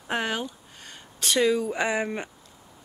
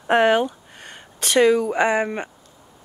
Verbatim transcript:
Earl to um,